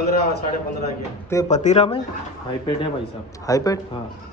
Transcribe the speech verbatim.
पंद्रह साढ़े पंद्रह के। ते पतीरा में हाईपेड है भाई साहब। हाईपेड हाँ।